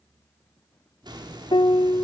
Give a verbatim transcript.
(no speech)